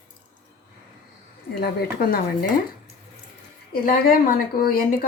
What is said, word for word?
ఇలా పెట్టుకుందామండి. ఇలాగే మనకు ఎన్ని